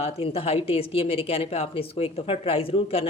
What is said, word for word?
इंतहाई टेस्टी है। मेरे कहने पे आपने इसको एक दफ़ा ट्राई ज़रूर करना।